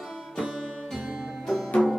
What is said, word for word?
(no speech)